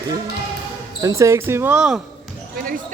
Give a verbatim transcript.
Ang sexy mo!